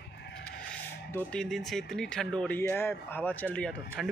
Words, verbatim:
दो तीन दिन से इतनी ठंड हो रही है, हवा चल रही है तो ठंड